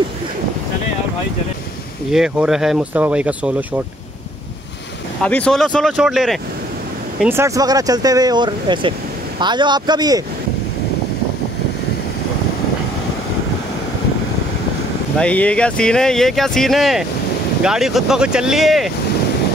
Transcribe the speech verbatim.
चले यार भाई चले। ये हो रहा है मुस्तफ़ा भाई का सोलो शॉट। अभी सोलो सोलो शॉट ले रहे हैं, इंसर्ट्स वगैरह चलते हुए और ऐसे। आ जाओ आपका भी है भाई। ये क्या सीन है, ये क्या सीन है, गाड़ी खुद ब खुद चल रही है।